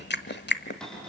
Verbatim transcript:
(no speech)